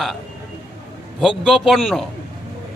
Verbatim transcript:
ভোগ্যপণ্য